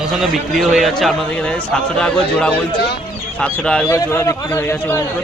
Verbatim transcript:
সঙ্গে বিক্রি হয়ে যাচ্ছে আপনাদেরকে সাতশো টাকা করে জোড়া বলছে, সাতশো টাকা করে জোড়া বিক্রি হয়ে যাচ্ছে।